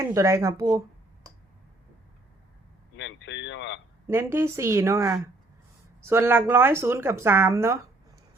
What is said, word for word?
เน้นตัวใดค่ะปูเน้นที่ว่าเน้นที่สี่เนาะค่ะส่วนหลักร้อยศูนย์กับสามเนาะ